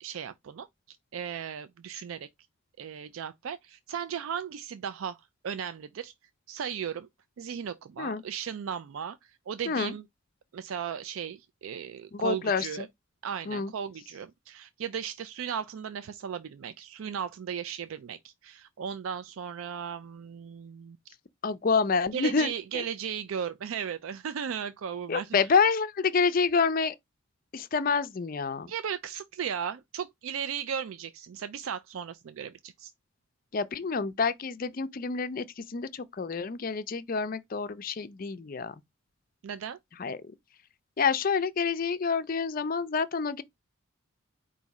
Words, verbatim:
şey yap bunu. E, düşünerek e, cevap ver. Sence hangisi daha önemlidir? Sayıyorum. Zihin okuma, Hı. ışınlanma, o Hı. dediğim mesela şey e, kol Boyutlar gücü, arası. aynen Hı. kol gücü ya da işte suyun altında nefes alabilmek, suyun altında yaşayabilmek. Ondan sonra hmm, Aquaman. geleceği geleceği görme. Evet. Aquaman. Be, ben herhalde geleceği görmeyi istemezdim ya. Niye böyle kısıtlı ya? Çok ileriyi görmeyeceksin. Mesela bir saat sonrasını görebileceksin. Ya bilmiyorum. Belki izlediğim filmlerin etkisinde çok kalıyorum. Geleceği görmek doğru bir şey değil ya. Neden? Hayır. Ya şöyle geleceği gördüğün zaman zaten o ge-